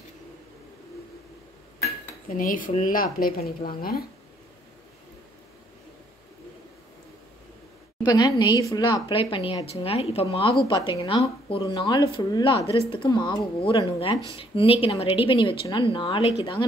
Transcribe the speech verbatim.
நெய் ஃபுல்லாக அப்ளை பண்ணிக்கலாங்க. இப்போங்க நெய் ஃபுல்லாக அப்ளை பண்ணியாச்சுங்க. இப்போ மாவு பார்த்தீங்கன்னா ஒரு நாள் ஃபுல்லாக அதிரசத்துக்கு மாவு ஊறணுங்க. இன்றைக்கி நம்ம ரெடி பண்ணி வச்சோன்னா நாளைக்கு தாங்க